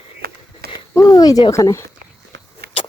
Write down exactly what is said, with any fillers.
ওই যে ওখানে